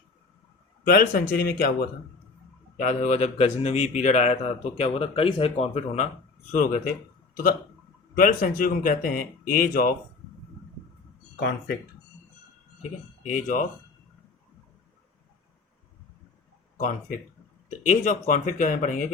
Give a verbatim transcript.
Twelfth century में क्या हुआ था, याद होगा जब गजनवी पीरियड आया था तो क्या हुआ था, कई सारे कॉन्फ्लिक्ट होना शुरू हो गए थे। तो द ट्वेल्थ सेंचुरी को हम कहते हैं एज ऑफ कॉन्फ्लिक्ट, ठीक है, एज ऑफ कॉन्फ्लिक्ट। तो एज ऑफ कॉन्फ्लिक्ट के बारे में पढ़ेंगे।